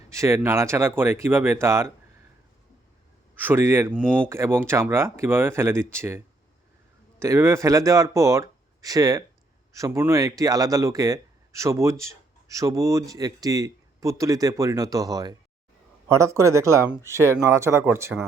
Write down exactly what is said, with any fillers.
সে নাড়াচাড়া করে কিভাবে তার শরীরের মুখ এবং চামড়া কিভাবে ফেলে দিচ্ছে। তো এভাবে ফেলে দেওয়ার পর সে সম্পূর্ণ একটি আলাদা লোকে সবুজ সবুজ একটি পুতুলিতে পরিণত হয়। হঠাৎ করে দেখলাম সে নড়াচড়া করছে না।